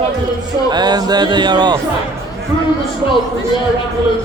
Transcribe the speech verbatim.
And there they are off. Through the smoke with the air ambulance.